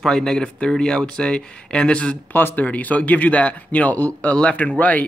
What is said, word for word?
probably negative thirty, I would say, and this is plus thirty. So it gives you that, you know, left and right